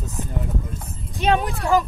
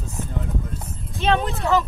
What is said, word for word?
Tinha muitos que